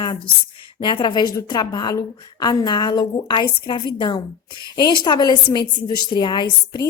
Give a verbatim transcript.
né, através do trabalho análogo à escravidão. Em estabelecimentos industriais,